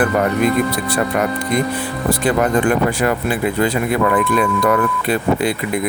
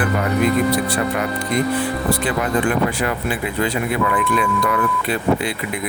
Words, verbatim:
बारहवीं की शिक्षा प्राप्त की। उसके बाद दुर्लभ कश्यप अपने ग्रेजुएशन की पढ़ाई के लिए इंदौर के एक डिग्री